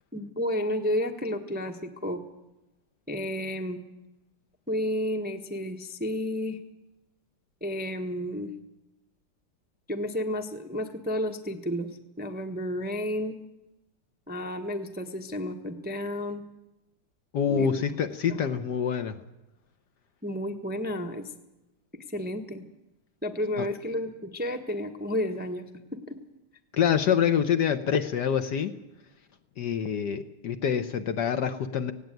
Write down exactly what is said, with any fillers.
Bueno, yo diría que lo clásico. em, Queen, A C/D C. em, yo me sé más, más que todos los títulos. November Rain. Ah, me gusta System of a Down. Uh, Me- System, System es muy buena. Muy buena, es excelente. La primera vez Ah, que lo escuché tenía como diez años. claro, yo la primera vez que escuché tenía trece algo así. Y, y viste, se te, te agarra justo